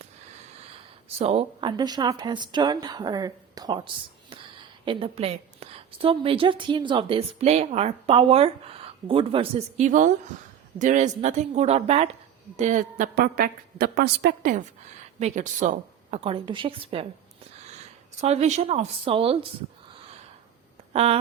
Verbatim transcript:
So Undershaft has turned her thoughts in the play. So major themes of this play are power, good versus evil. There is nothing good or bad. There, the, perfect, the perspective make it so, according to Shakespeare. Salvation of souls. Uh,